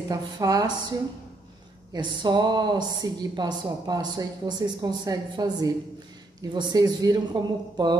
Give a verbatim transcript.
Tá fácil, é só seguir passo a passo aí que vocês conseguem fazer. E vocês viram como o pão